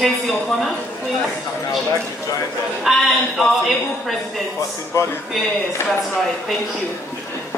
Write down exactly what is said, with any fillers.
Casey O'Connor, please. I would like to join them. And our able president. For symbolic. Yes, that's right. Thank you.